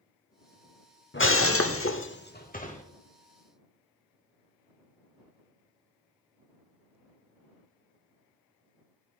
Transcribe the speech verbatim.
(no speech)